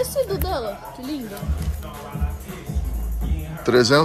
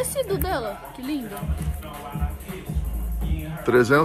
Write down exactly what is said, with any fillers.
O tecido dela, que lindo. trezentos